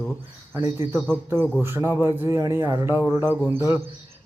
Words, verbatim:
आणि तिथं फक्त घोषणाबाजी आणि आरडाओरडा गोंधळ